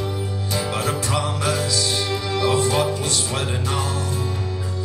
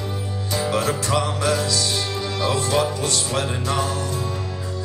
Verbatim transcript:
but a promise of what was well enough.